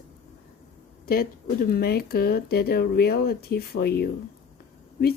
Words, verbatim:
that would make that a reality for you. With